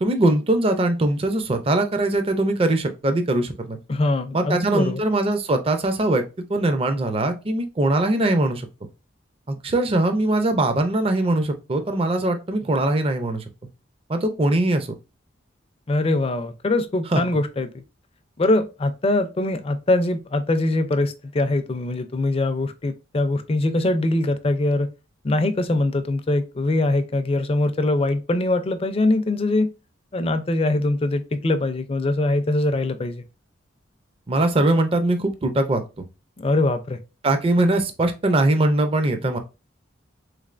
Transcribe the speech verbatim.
तुम्ही गुंतून जाता आणि तुमचं जो स्वतःला करायचंय ते तुम्ही करू शक कधी करू शकत नाही. हां, मग अगदी बरोबर. त्याच्यानंतर माझा स्वतःचा असा व्यक्तित्व निर्माण झाला, की मी कोणालाही नाही म्हणू शकतो. अक्षरशः मी माझ्या बाबांना नाही म्हणू शकतो, तर मला असं वाटतं मी कोणालाही नाही म्हणू शकतो. मग तो कोणीही असो. अरे वाह, वाह! खरंच खूप छान गोष्ट आहे ती. बरं आता तुम्ही आता जी आताची जी परिस्थिती आहे तुम्ही म्हणजे तुम्ही ज्या गोष्टी त्या गोष्टींशी कशा डील करता, की यार नाही कसं म्हणता तुमचा एक वे आहे का, की यार समोरच्याला वाईट पण नाही वाटलं पाहिजे आणि त्यांचं जे नातं जे आहे तुमचं ते टिकलं पाहिजे किंवा जसं आहे तसंच राहिलं पाहिजे? मला सर्व म्हणतात मी खूप तुटक वागतो. अरे बापरे! का की मला स्पष्ट नाही म्हणणं पण येतं.